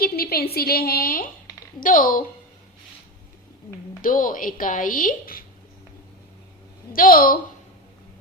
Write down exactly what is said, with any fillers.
कितनी पेंसिलें हैं? दो। दो इकाई दो।